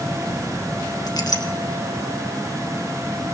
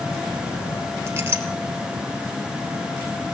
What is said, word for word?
(no speech)